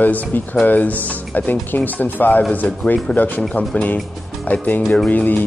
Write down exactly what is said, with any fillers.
was because I think Kingston five is a great production company. I think they're really